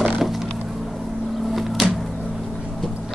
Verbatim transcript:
(no speech)